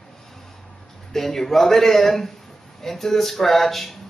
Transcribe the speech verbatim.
Then you rub it in into the scratch.